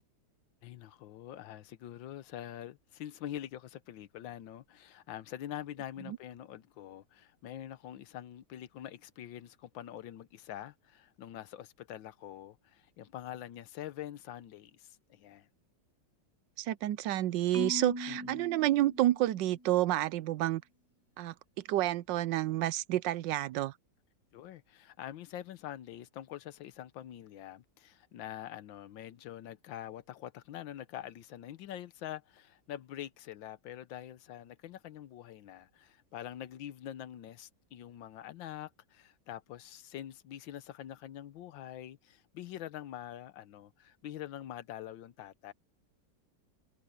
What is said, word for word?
Ay naku, ah, siguro sa since mahilig ako sa pelikula 'no, um, sa dinami-dami ng Mm. pinanood ko, meron akong isang pelikulang na-experience kong panoorin mag-isa nung nasa ospital ako. Yung pangalan niya Seven Sundays, ayan. Seven Sundays. So, ano Mm. naman yung tungkol dito? Maaari mo bang, ah, ikuwento ng mas detalyado? Sure. Um, yung Seven Sundays tungkol siya sa isang pamilya na ano, medyo nagkawatak-watak na 'no, nagkaalisan na. Hindi dahil sa na-break sila, pero dahil sa nagkanya-kanyang buhay na. Parang nag-leave na ng nest yung mga anak, tapos since busy na sa kanya-kanyang buhay, bihira ng ma ano, bihira ng madalaw yung tatay.